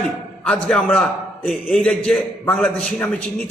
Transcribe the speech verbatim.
আজকে আমরা এই রাজ্যে বাংলাদেশি নামে চিহ্নিত।